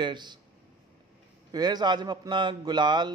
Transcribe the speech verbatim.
viewers आज हम अपना गुलाल